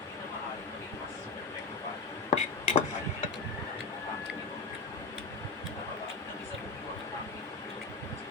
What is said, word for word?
na maaari maging mas perfecto pa. At ang tangking ito. Ang isang ito ang tangking ito.